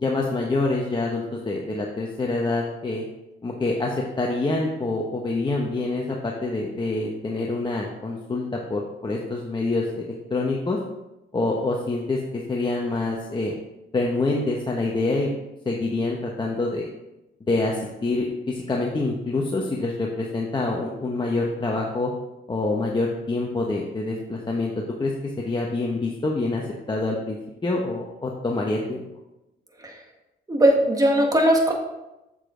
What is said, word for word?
ya más mayores, ya adultos de de la tercera edad, que como que aceptarían o o verían bien esa parte de de tener una consulta por por estos medios electrónicos, o o sientes que serían más, eh, renuentes a la idea y seguirían tratando de de asistir físicamente, incluso si les representa un un mayor trabajo o mayor tiempo de de desplazamiento? ¿Tú crees que sería bien visto, bien aceptado al principio o o tomaría tiempo? Pues, yo no conozco